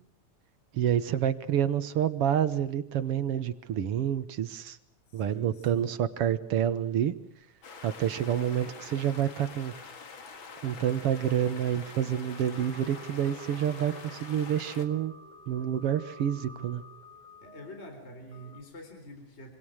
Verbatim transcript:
E aí você vai criando a sua base ali também, né, de clientes, vai lotando sua cartela ali, até chegar um momento que você já vai estar com, com tanta grana aí fazendo delivery que daí você já vai conseguir investir num, num lugar físico, né? É, é verdade, cara, e isso faz sentido, que